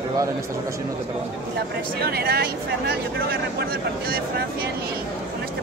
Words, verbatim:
El rival en estas ocasiones no te perdona. La presión era infernal. Yo creo que recuerdo el partido de Francia en Lille con este